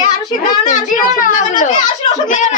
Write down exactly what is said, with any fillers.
আর ওষুধ দাও না, আর ওষুধ লাগানো আছে, আর ওষুধ দাও না।